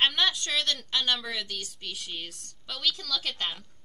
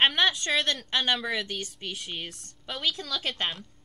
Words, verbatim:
I'm not sure the a number of these species, but we can look at them.